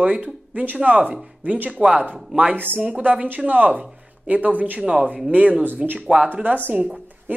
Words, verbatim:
oito, vinte e nove. vinte e quatro mais cinco dá vinte e nove. Então, vinte e nove menos vinte e quatro dá cinco.